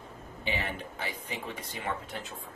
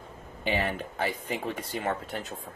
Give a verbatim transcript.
and I think we could see more potential from